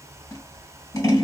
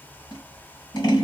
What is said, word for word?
(no speech)